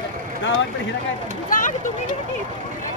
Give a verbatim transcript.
गावात तर हिरा काय